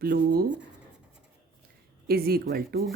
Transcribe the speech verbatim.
blue is equal to